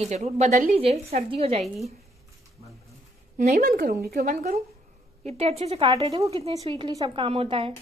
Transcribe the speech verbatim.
जरूर बदल लीजिए, सर्दी हो जाएगी। नहीं बंद करूंगी, क्यों बंद करूं? इतने अच्छे से काट रहे, देखो कितने स्वीटली सब काम होता है।